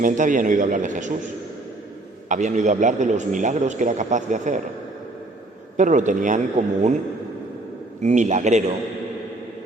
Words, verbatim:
Habían oído hablar de Jesús, habían oído hablar de los milagros que era capaz de hacer, pero lo tenían como un milagrero